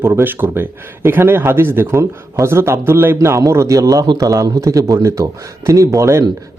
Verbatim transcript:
প্রবেশ করবে। এখানে হাদিস দেখুন, হযরত আব্দুল্লাহ ইবনে আমর রাদিয়াল্লাহু তাআলা আনহু থেকে বর্ণিত, তিনি বলেন,